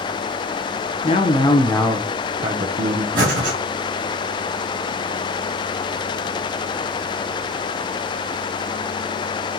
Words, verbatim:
Meow, meow, meow, cried the Flea.